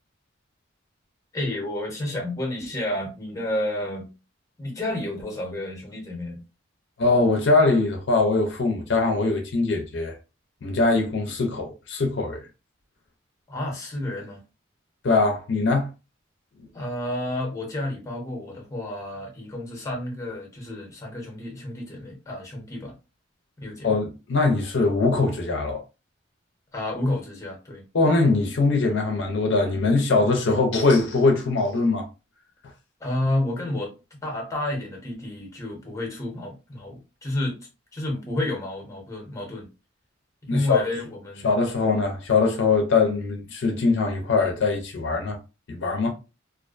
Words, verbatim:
哎，我是想问一下，你的你家里有多少个兄弟姐妹？哦，我家里的话，我有父母，加上我有个亲姐姐，我们家一共四口，四口人。啊，四个人吗？对啊，你呢？呃，我家里包括我的话，一共是三个，就是三个兄弟兄弟姐妹啊、兄弟吧，没有姐妹哦，那你是五口之家咯。啊、五口之家。对。哦，那你兄弟姐妹还蛮多的。你们小的时候不会不会出矛盾吗？呃，我跟我大大一点的弟弟就不会出矛矛，就是就是不会有矛矛盾矛盾，因那小为我们小的时候呢？小的时候，但你们是经常一块儿在一起玩儿呢？你玩儿吗？